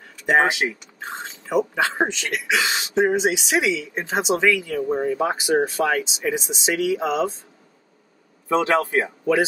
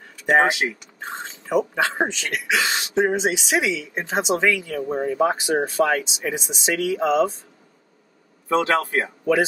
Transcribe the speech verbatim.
that Hershey. Nope, not Hershey. There is a city in Pennsylvania where a boxer fights, and it's the city of Philadelphia. What is